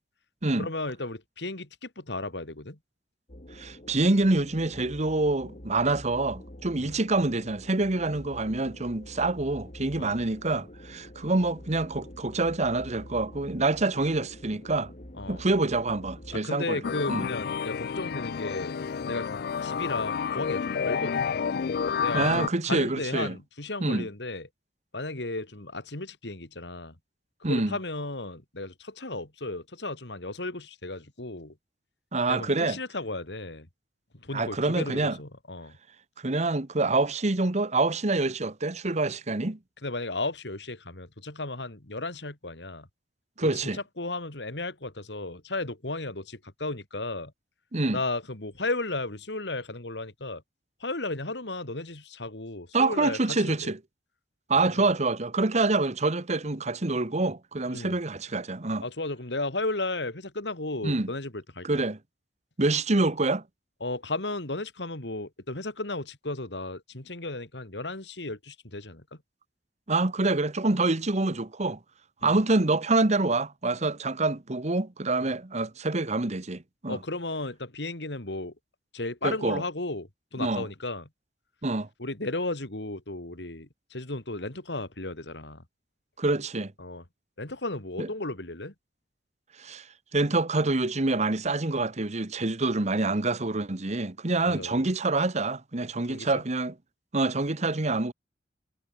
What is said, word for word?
응. 그러면 일단 우리 비행기 티켓부터 알아봐야 되거든. 비행기는 요즘에 제주도 많아서 좀 일찍 가면 되잖아. 새벽에 가는 거 가면 좀 싸고 비행기 많으니까 그건 뭐 그냥 걱, 걱정하지 않아도 될 것 같고 날짜 정해졌으니까 어. 구해보자고 한번 아 제일 싼 근데 걸로. 그 음. 뭐냐 내가 걱정되는 게 내가 좀 집이랑 공항이 좀 멀거든. 내가 아, 그 그렇지, 가는데 그렇지. 한 두 시간 음, 걸리는데 만약에 좀 아침 일찍 비행기 있잖아. 그거를 음. 타면 내가 좀 첫차가 없어요. 첫차가 좀 한 여섯 일곱 시 돼가지고 내가 아, 그럼 그래. 택시를 타고 와야 돼. 돈이 아, 거의 두 그러면 배로 그냥, 들어서. 어. 그냥 그 아홉 시 정도? 아홉 시나 열 시 어때? 출발 시간이? 근데 만약에 아홉 시 열 시에 가면 도착하면 한 열한 시 할 거 아니야. 그럼 짐 그렇지. 찾고 하면 좀 애매할 것 같아서 차라리 너 공항이랑 너 집 가까우니까 음. 나 그 뭐 화요일 날 우리 수요일 날 가는 걸로 하니까 화요일 날 그냥 하루만 너네 집에서 자고 아, 수요일 그래, 날 좋지, 같이 어때? 좋지. 아, 좋아, 좋아, 좋아. 그렇게 하자. 그럼 저녁 때 좀 같이 놀고, 그 다음에 음. 새벽에 같이 가자. 아 어. 좋아 좋아. 그럼 내가 화요일 날 회사 끝나고 음. 너네 집으로 일단 갈게. 그래. 몇 시쯤에 올 거야? 어 가면 너네 집 가면 뭐 일단 회사 끝나고 집 가서 나 짐 챙겨야 되니까 한 열한 시 열두 시쯤 되지 않을까? 아, 그래, 그래. 조금 더 일찍 오면 좋고. 음. 아무튼 너 편한 대로 와. 와서 잠깐 보고, 그 다음에 새벽에 가면 되지. 어 어. 그러면 일단 비행기는 뭐 제일 빠른 걸로 됐고, 하고 돈 어, 아까우니까 어. 우리 내려가지고 또 우리 제주도는 또 렌터카 빌려야 되잖아. 그렇지. 어 렌터카는 뭐 네, 어떤 걸로 빌릴래? 렌터카도 요즘에 많이 싸진 것 같아요. 요즘 제주도를 많이 안 가서 그런지. 그냥 어 전기차로 하자. 그냥 전기차, 전기차? 그냥, 어, 전기차 중에 아무